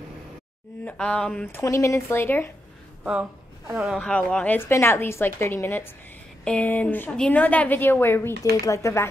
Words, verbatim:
Um, twenty minutes later, well, I don't know how long. It's been at least like thirty minutes. And you know that video where we did like the vacuum